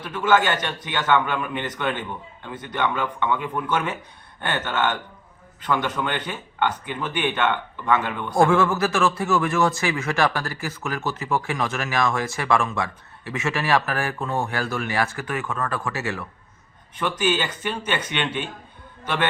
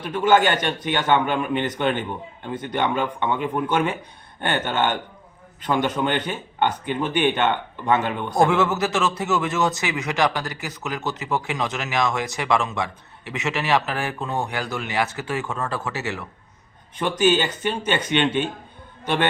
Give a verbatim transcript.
যতটুকু লাগে আচ্ছা ঠিক আছে আমরা ম্যানেজ করে নিব। আমি যদি আমরা আমাকে ফোন করবে, হ্যাঁ তারা সন্ধ্যার সময় এসে আজকের মধ্যে এটা ভাঙার ব্যবস্থা। অভিভাবকদের তরফ থেকে অভিযোগ হচ্ছে এই বিষয়টা আপনাদেরকে স্কুলের কর্তৃপক্ষের নজরে নেওয়া হয়েছে বারংবার, এই বিষয়টা নিয়ে আপনাদের কোনো হেলদোল নেই। আজকে তো এই ঘটনাটা ঘটে গেল, সত্যি অ্যাক্সিডেন্ট তো অ্যাক্সিডেন্টেই, তবে